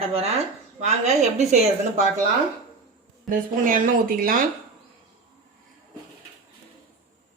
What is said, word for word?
அப்புறம் வாங்க எப்படி செய்யறதுன்னு பார்க்கலாம். ரெண்டு ஸ்பூன் எண்ணெய் ஊற்றிக்கலாம்.